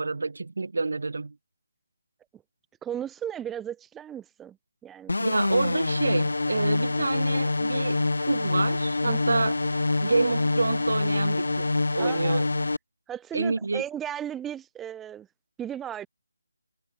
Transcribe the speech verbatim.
Bu arada kesinlikle öneririm. Konusu ne? Biraz açıklar mısın? Yani Ya orada şey, e, bir tane bir kız var. Hatta Game of Thrones'da oynayan bir kız oynuyor. Aa, hatırladım. Emily. Engelli bir e, biri vardı.